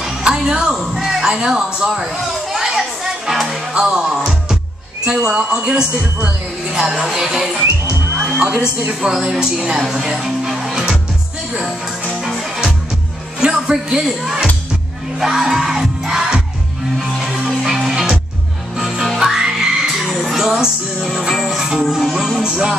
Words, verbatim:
I know. I know. I'm sorry. Oh. Tell you what, I'll, I'll get a sticker for her later. You can have it, okay, Katie? I'll get a sticker for her later. She can have it, okay? Sticker. No, forget it. The silver full moon's